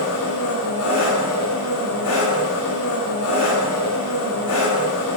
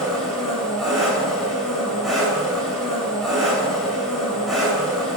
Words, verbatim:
(no speech)